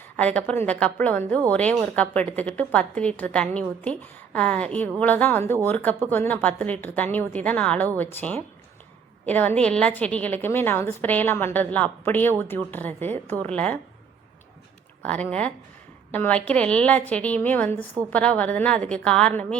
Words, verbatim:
அதுக்கப்புறம் இந்த கப்பில் வந்து ஒரே ஒரு கப் எடுத்துக்கிட்டு பத்து லிட்டர் தண்ணி ஊற்றி இவ்வளோதான் வந்து ஒரு கப்புக்கு வந்து நான் பத்து லிட்டர் தண்ணி ஊற்றி தான் நான் அளவு வச்சேன். இதை வந்து எல்லா செடிகளுக்குமே நான் வந்து ஸ்ப்ரேலாம் பண்ணுறதில்ல, அப்படியே ஊற்றி விட்டுறது தூரில். பாருங்கள், நம்ம வைக்கிற எல்லா செடியுமே வந்து சூப்பராக வருதுன்னா அதுக்கு காரணமே